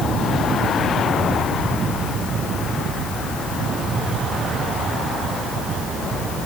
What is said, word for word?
(no speech)